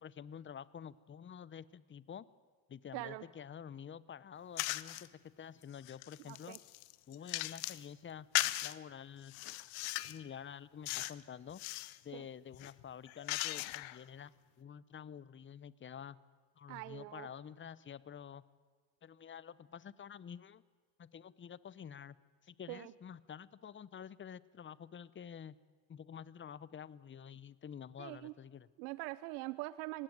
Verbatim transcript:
por ejemplo, un trabajo nocturno de este tipo, literalmente te Claro. quedas dormido, parado, así mismo que sé que estoy haciendo yo, por ejemplo, Okey. tuve una experiencia laboral similar a lo que me estás contando, Sí. de, de una fábrica en la que también era ultra aburrido y me quedaba Ay, dormido, no. parado mientras hacía, pero, pero mira, lo que pasa es que ahora mismo me tengo que ir a cocinar. Si querés, Sí. más tarde te puedo contar si querés de este trabajo que el que, un poco más de trabajo que era aburrido y terminamos de hablar de Sí, esto si querés. me parece bien, puede ser mañana.